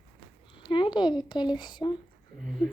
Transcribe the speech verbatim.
Neredeydi televizyon?